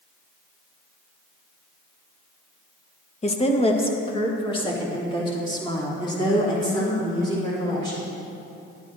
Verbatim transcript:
His thin lips curved for a second in a ghost of a smile, as though at some amusing recollection.